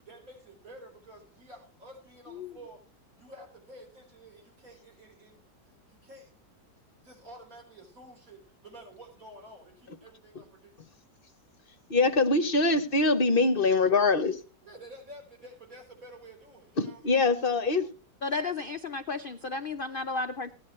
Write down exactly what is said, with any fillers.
that makes it better because we are, us being on the floor, you have to pay attention and you can't and, and, and you can't just automatically assume shit no matter what's going on. It keeps everything unpredictable. Yeah, because we should still be mingling regardless. That, that, that, that, that, but that's a better way of doing it. You know? Yeah, so it's so that doesn't answer my question. So that means I'm not allowed to partake